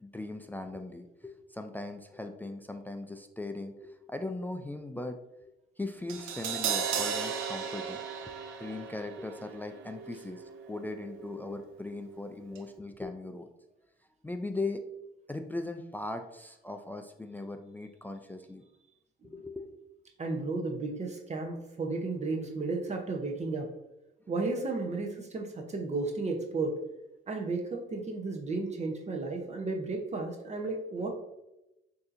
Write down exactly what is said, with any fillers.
dreams randomly, sometimes helping, sometimes just staring. I don't know him, but he feels familiar, almost comforting. Dream characters are like N P Cs coded into our brain for emotional cameo roles. Maybe they represent parts of us we never meet consciously. And bro, the biggest scam forgetting dreams minutes after waking up. Why is our memory system such a ghosting expert? I wake up thinking this dream changed my life, and by breakfast, I'm like, what?